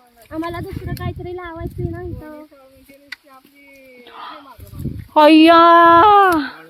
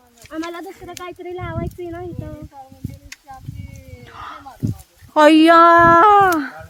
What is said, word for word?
आम्हाला दुसरं काहीतरी लावायचं ना इथं. अय्या